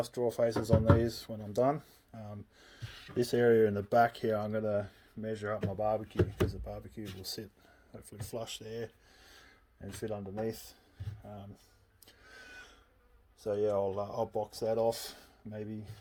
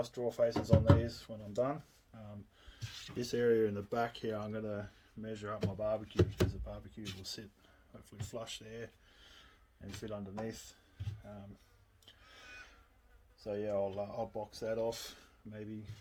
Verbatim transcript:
draw faces on these when I'm done. Um, this area in the back here, I'm going to measure up my barbecue, because the barbecue will sit hopefully flush there and fit underneath. Um, so yeah, I'll, uh, I'll box that off, maybe